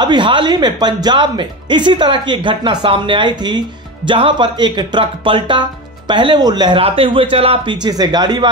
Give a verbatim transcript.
अभी हाल ही में पंजाब में इसी तरह की एक घटना सामने आई थी, जहां पर एक ट्रक पलटा। पहले वो लहराते हुए चला, पीछे से गाड़ी